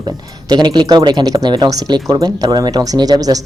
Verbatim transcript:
তো এখানে ক্লিক করার পর এখান থেকে আপনি মেটামাস্কে ক্লিক করবেন, তারপরে মেটামাস্কে নিয়ে যাবে, জাস্ট